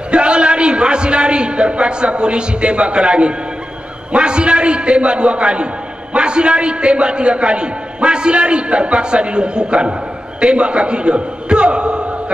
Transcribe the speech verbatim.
Dia lari, masih lari, terpaksa polisi tembak ke langit. Masih lari, tembak dua kali. Masih lari, tembak tiga kali. Masih lari, terpaksa dilumpuhkan. Tembak kakinya. Duh!